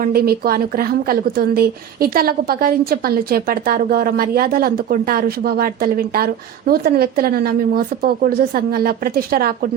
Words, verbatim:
ఉండి మీకు అనుగ్రహం కలుగుతుంది. ఇతరులకు ఉపకరించే పనులు చేపడతారు. గౌరవ మర్యాదలు అందుకుంటారు. శుభవార్తలు వింటారు. నూతన వ్యక్తులను నమ్మి మోసపోకూడదు. సంఘంలో ప్రతిష్ట రాకుండా